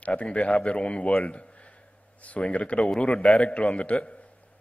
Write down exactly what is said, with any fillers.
I think they have their own world. So, inga irukra oru oru director vandu